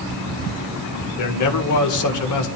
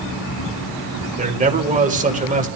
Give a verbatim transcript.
There never was such a mess.